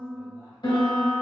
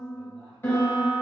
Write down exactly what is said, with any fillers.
Goodbye.